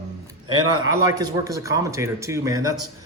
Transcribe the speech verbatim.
And I, I like his work as a commentator too, man. That's